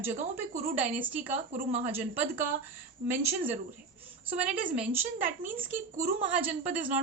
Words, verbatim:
जगहों पे कुरु डायनेस्टी का, कुरु महाजनपद का मेंशन जरूर है. So when it is mention that means कि कुरु महाजनपद इज नॉट